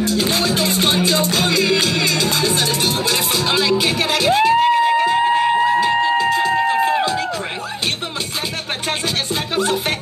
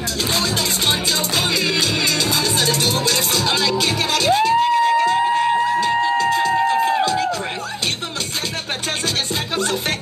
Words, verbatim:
You know it makes my joke. Instead of doing what it's I'm like, get it, get it. Give him a step up, a dozen, and stack up so fat.